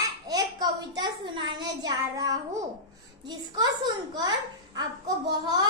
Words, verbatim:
एक कविता सुनाने जा रहा हूँ, जिसको सुनकर आपको बहुत